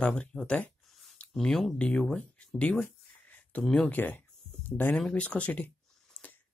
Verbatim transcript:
बराबर होता है mu D you by D Y. तो म्यू क्या है, डायनेमिक विस्कोसिटी,